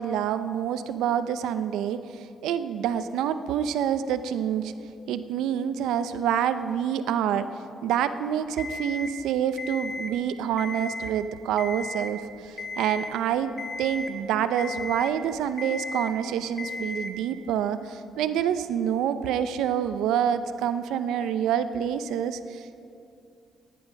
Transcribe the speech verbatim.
love most about the Sunday, it does not push us the change. It meets us where we are. That makes it feel safe to be honest with ourselves. And I think that is why the Sunday's conversations feel deeper when there is no pressure, words come from your real places